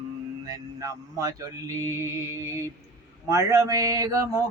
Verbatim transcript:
എന്നമ്മ ചൊല്ലി. മഴമേഘമോ